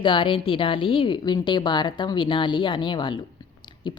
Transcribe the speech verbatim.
గారె తినాలి, వింటే భారతం వినాలి అనేవాళ్ళు.